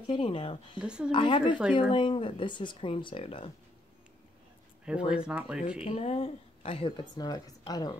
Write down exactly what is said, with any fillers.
Kitty now. This is a I have a flavor. feeling that this is cream soda. Hopefully or it's not lychee. Coconut. I hope it's not because I don't